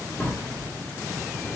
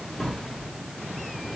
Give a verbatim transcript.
(no speech)